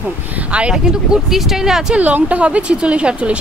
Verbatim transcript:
আর এটা কিন্তু কুর্তি স্টাইলে আছে, লংটা হবে ছিচল্লিশ আটচল্লিশ।